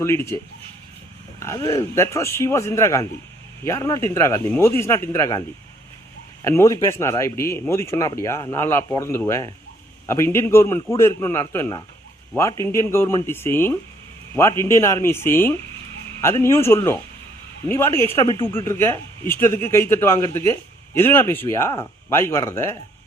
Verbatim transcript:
சொல்லிடுச்சு. அது that was she was Indira Gandhi. யார் not Indira Gandhi? Modi is not Indira Gandhi. And Modi பேசினாரா இப்படி? மோடி சொன்னா அப்படியா நாலா பிறந்துருவேன்? அப்போ இந்தியன் கவர்மெண்ட் கூட இருக்கணும்னு அர்த்தம் என்ன? What Indian government is saying, what Indian army is saying, அது நீயும் சொல்லணும். நீ பாட்டுக்கு எக்ஸ்ட்ரா பிட் விட்டுட்டு இருக்க இஷ்டத்துக்கு கைத்தட்டு வாங்குறதுக்கு. எது வேணா பேசுவியா வாய்க்கு வர்றத?